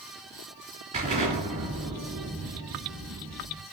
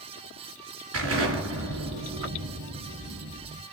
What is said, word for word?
(no speech)